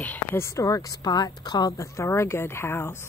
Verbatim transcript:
historic spot called the Thorogood House.